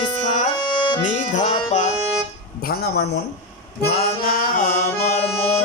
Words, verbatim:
সা নি ধা পা ভাঙা আমার মন, ভাঙা আমার মন।